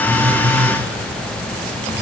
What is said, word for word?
(no speech)